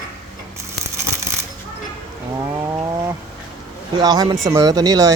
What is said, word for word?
อ๋อคือเอาให้มันเสมอตัวนี้เลย